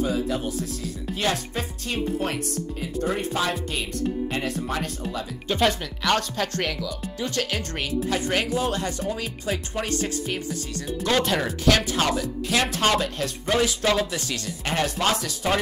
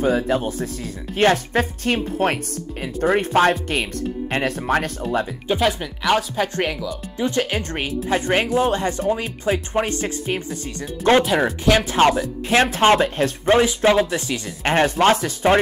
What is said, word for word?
for the Devils this season. He has fifteen points in thirty-five games and is a minus eleven. Defenseman Alex Pietrangelo. Due to injury, Pietrangelo has only played twenty-six games this season. Goaltender Cam Talbot. Cam Talbot has really struggled this season and has lost his starting